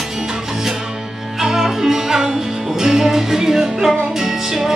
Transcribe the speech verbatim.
우리의 비었던